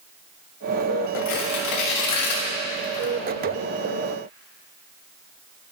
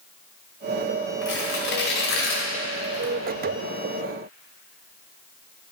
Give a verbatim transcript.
(no speech)